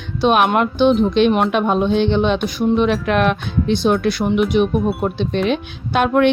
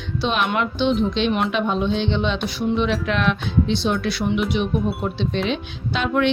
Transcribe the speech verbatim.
তো আমার তো ঢুকেই মনটা ভালো হয়ে গেল এত সুন্দর একটা রিসোর্টের সৌন্দর্য উপভোগ করতে পেরে। তারপর